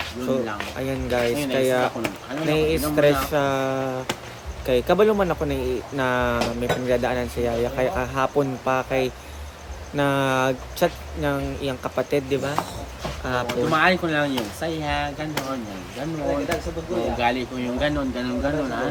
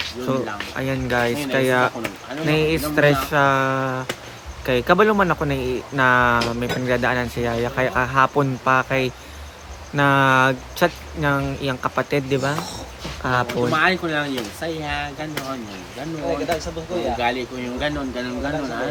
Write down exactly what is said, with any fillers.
Yun so, lang. Ayan guys, ayun, kaya nai-stress siya. Kay kabalo man ako na, na may pinagdadaanan si Yaya. Kaya kahapon pa kay nag-chat ng iyang kapatid, di ba? Kahapon. Tumaan ko lang yung saya, gano'n, yung gano'n. Ugali ko yung gano'n, gano'n, gano'n.